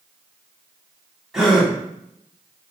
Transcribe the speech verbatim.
(no speech)